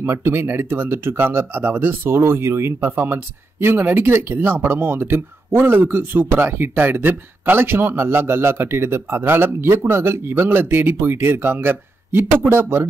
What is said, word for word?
மட்டுமே நடித்து வந்துட்டு இருக்காங்க. அதாவது சோலோ ஹீரோயின் பர்ஃபார்மன்ஸ். இவங்க நடிக்கிற எல்லா படமும் வந்துட்டு ஓரளவுக்கு சூப்பரா ஹிட் ஆயிடுது, கலெக்ஷனும் நல்லா கல்லா கட்டிடுது. அதனால இயக்குனர்கள் இவங்களை தேடி போயிட்டே இருக்காங்க. இப்ப கூட வருட